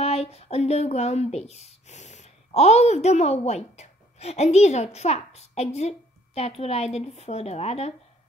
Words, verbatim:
underground base. All of them are white. And these are traps. Exit. That's what I did for the ladder.